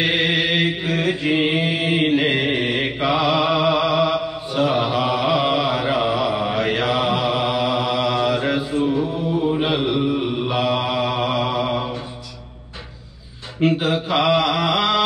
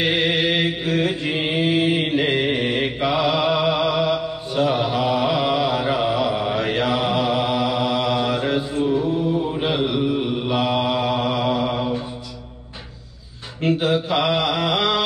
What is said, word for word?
एक जीने का सहारा या रसूल अल्लाह। दिखा